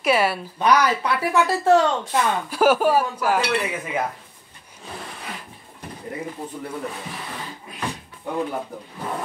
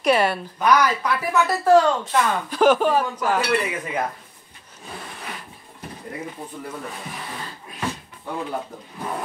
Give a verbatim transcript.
কেন ভাই পাটে পাটে তো কাম কোন পাটে পড়ে গেছে গা এটা কিন্তু প্রচুর লেভেল আছে বাবু লাভ দাও